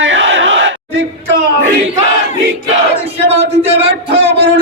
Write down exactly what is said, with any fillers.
সেবা দিতে ব্যর্থ